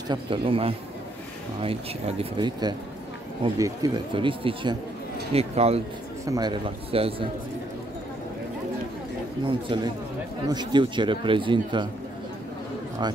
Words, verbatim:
Așteaptă lumea aici la diferite obiective turistice. E cald, se mai relaxează. Nu înțeleg, nu știu ce reprezintă